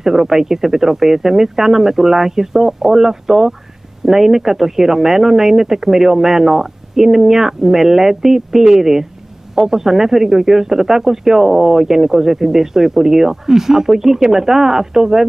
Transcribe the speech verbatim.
της Ευρωπαϊκής Επιτροπής. Εμείς κάναμε τουλάχιστον όλο αυτό να είναι κατοχυρωμένο, να είναι τεκμηριωμένο. Είναι μια μελέτη πλήρης, όπως ανέφερε και ο κ. Στρατάκος και ο Γενικός Διευθυντής του Υπουργείου. Mm-hmm. Από εκεί και μετά αυτό βέβαια